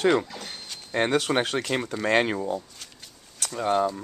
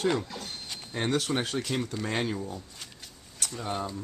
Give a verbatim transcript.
too. And this one actually came with a manual. Um,